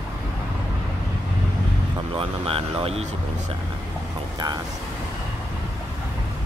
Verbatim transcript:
ความร้อนประมาณหนึ่งร้อยยี่สิบองศาของก๊าซ